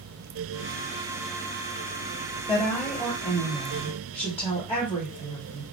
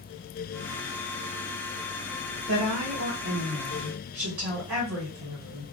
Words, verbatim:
that I or anyone should tell everything